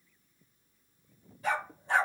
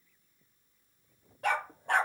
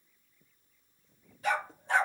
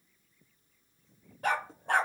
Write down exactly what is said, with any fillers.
(no speech)